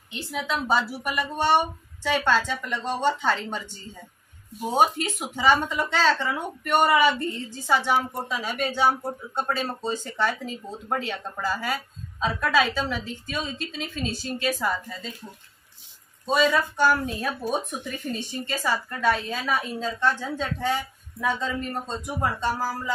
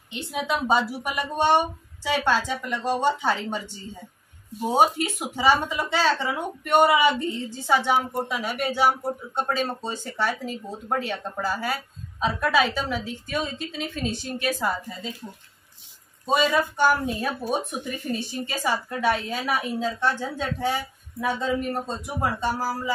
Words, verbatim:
इसने तुम बाजू पर लगवाओ चाहे पाचा पे लगवाओ, वह थारी मर्जी है। बहुत ही सुथरा मतलब क्या करनो प्योर वाला घी जिसा जाम कॉटन है, बेजाम कपड़े में कोई शिकायत नहीं, बहुत बढ़िया कपड़ा है। और कढ़ाई तुमने दिखती होगी कितनी फिनिशिंग के साथ है, देखो कोई रफ काम नहीं है, बहुत सुथरी फिनिशिंग के साथ कढ़ाई है। ना इनर का झंझट है, ना गर्मी में कोई चुभन का मामला।